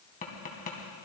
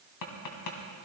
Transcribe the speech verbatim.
(no speech)